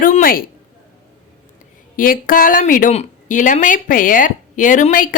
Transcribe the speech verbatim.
எருமை எக்காலமிடும் இளமை பெயர் எருமை